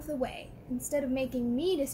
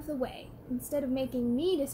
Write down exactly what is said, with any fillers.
the way. Instead of making me